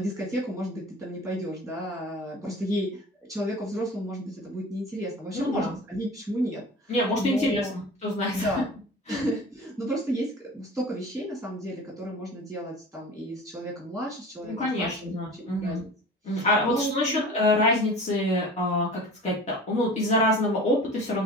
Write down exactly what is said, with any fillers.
В дискотеку, может быть, ты там не пойдёшь, да. Просто ей, человеку взрослому, может быть, это будет неинтересно. Вообще Ну можно да. сходить, почему нет? Не, может, Но интересно, кто знает. да. Но просто есть к стока вещей, на самом деле, которые можно делать там и с человеком младше, с Ну, человеком старше, конечно, это да. вообще без Мгм. разницы. М, а вот Ну что насчёт, э, разницы, а, как это сказать-то, ну, из-за разного опыта всё равно